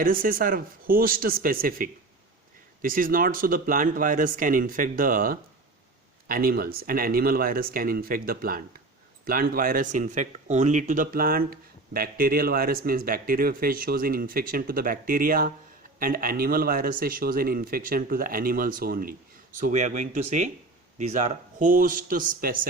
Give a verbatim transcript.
Viruses are host specific. This is not so the plant virus can infect the animals and animal virus can infect the plant. Plant virus infect only to the plant. Bacterial virus means bacteriophage shows an infection to the bacteria, and animal viruses shows an infection to the animals only. So we are going to say these are host specific.